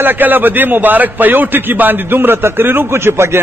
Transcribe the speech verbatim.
کله کله به دې مبارک په یو ټکي باندې دومره تقریر وکړو چې په